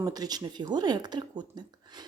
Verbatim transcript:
Геометрична фігура як трикутник.